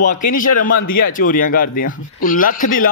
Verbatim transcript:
वाकई नहीं शर्म आती है चोरियां करदे आ लख दी